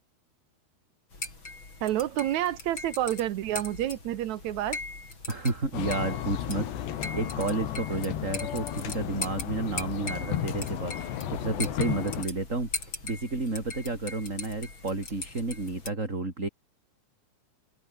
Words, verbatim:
Hello, तुमने आज कैसे कॉल कर दिया मुझे इतने दिनों के बाद? यार पूछ मत। एक कॉलेज का प्रोजेक्ट आया था तो किसी का दिमाग में ना नाम नहीं आ रहा था तेरे सिवा, तो सोचा तुझसे ही मदद ले लेता हूँ। बेसिकली मैं पता क्या कर रहा हूँ, मैं ना यार एक पॉलिटिशियन, एक नेता का रोल प्ले